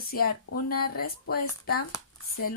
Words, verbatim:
asociar una respuesta celular